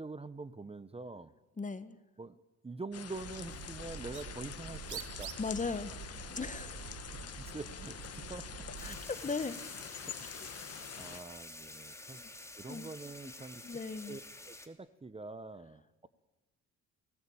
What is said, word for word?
을 한번 보면서 네. 뭐, 이 정도는 했으면 내가 더 이상 할 수 없다. 맞아요. 네. 아, 네. 참, 이런 거는 참 네. 깨닫기가